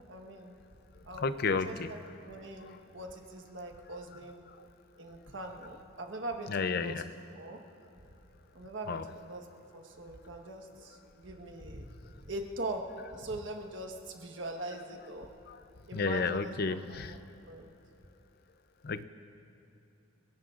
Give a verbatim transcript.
Um, Okay, okay. interested in knowing what it is like hustling in Kano. I've never been Yeah, to the yeah, yeah. north before. I've never been to Oh, the north before, so you can just give me a, a tour. So let me just visualize it or yeah, yeah. imagine it Okay, for me. For it. okay.